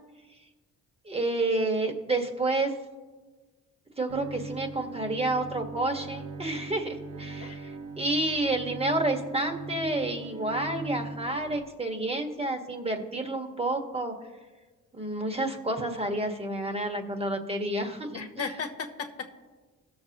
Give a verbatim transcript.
Eh, después, yo creo que sí me compraría otro coche. Y el dinero restante, igual, viajar, experiencias, invertirlo un poco. Muchas cosas haría si me ganara la, la lotería.